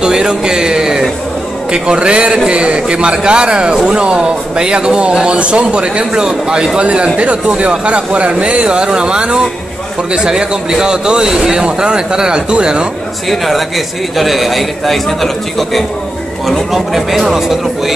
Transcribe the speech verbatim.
Tuvieron que, que correr, que, que marcar. Uno veía como Monzón, por ejemplo, habitual delantero, tuvo que bajar a jugar al medio, a dar una mano, porque se había complicado todo y, y demostraron estar a la altura, ¿no? Sí, la verdad que sí. Yo le, ahí le estaba diciendo a los chicos que con un hombre menos nosotros pudimos